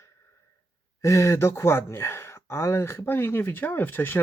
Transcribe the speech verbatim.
Yy, dokładnie. Ale chyba jej nie widziałem wcześniej.